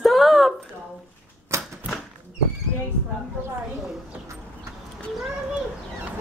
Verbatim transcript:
Stop! Stop.